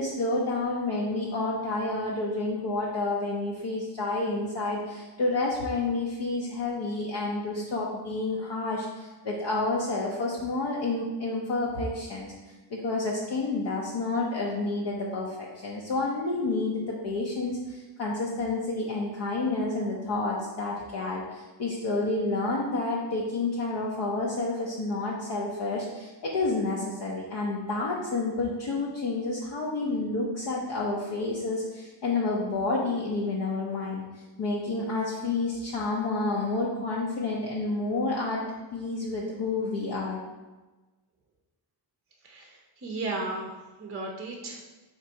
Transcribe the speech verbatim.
Slow down when we are tired, to drink water when we feel dry inside, to rest when we feel heavy, and to stop being harsh with ourselves for small Im- imperfections. Because the skin does not uh, need the perfection, so only need the patience, consistency, and kindness in the thoughts that care. We slowly learn that taking care of ourselves is not selfish, it is necessary, and that simple truth changes how we looks at our faces and our body and even our mind, making us feel calmer, more confident, and more at peace with who we are. Yeah, got it.